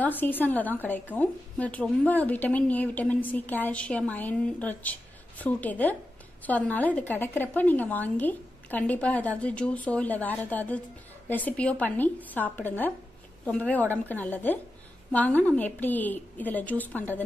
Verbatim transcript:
சீசன்ல தான் கிடைக்கும். பட் ரொம்ப vitamin A, vitamin C, calcium, iron rich fruit இது. ஸோ அதனால இது கிடைக்கிறப்ப நீங்க வாங்கி கண்டிப்பா ஏதாவது ஜூஸோ இல்லை வேற ஏதாவது ரெசிபியோ பண்ணி சாப்பிடுங்க. ரொம்பவே உடம்புக்கு நல்லது. வாங்க நம்ம எப்படி இதுல ஜூஸ் பண்றது